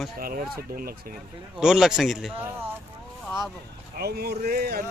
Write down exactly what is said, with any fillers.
कारवारचं दोन लाख सांगितले दोन लाख सांगितले